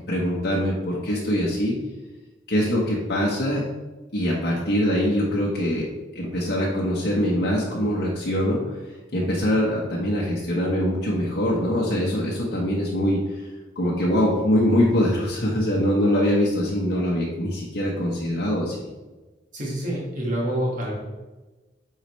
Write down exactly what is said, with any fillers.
preguntarme por qué estoy así, qué es lo que pasa, y a partir de ahí yo creo que empezar a conocerme más cómo reacciono y empezar a también a gestionarme mucho mejor, ¿no? O sea, eso eso también es muy como que, guau, muy muy poderoso, o sea, no no lo había visto así, no lo había ni siquiera considerado así. Sí, sí, sí. Y luego al